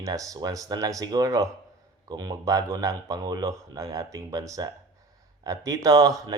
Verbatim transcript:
Once na lang siguro kung magbago ng Pangulo ng ating bansa. At dito,